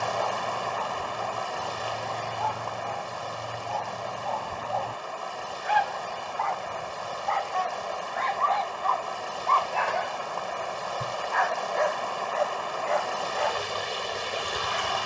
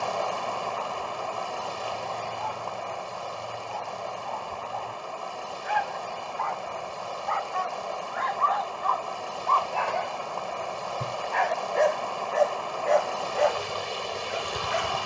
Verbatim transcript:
(no speech)